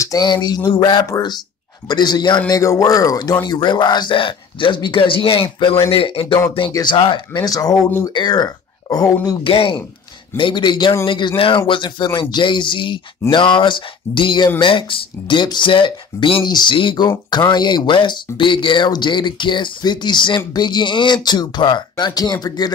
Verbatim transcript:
understand these new rappers, but it's a young nigga world. Don't you realize that? Just because he ain't feeling it and don't think it's hot, man, it's a whole new era, a whole new game. Maybe the young niggas now wasn't feeling Jay-Z, Nas, D M X, Dipset, Beanie Sigel, Kanye West, Big L, Jadakiss, fifty Cent, Biggie, and Tupac. I can't forget